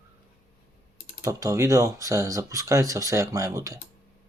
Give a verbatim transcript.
Тобто відео все запускається, все як має бути.